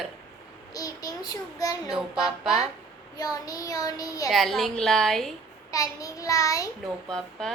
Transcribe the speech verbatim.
Eating sugar, no, no papa. Yawning, yawning, yes, telling papa. lie, telling lie, no papa.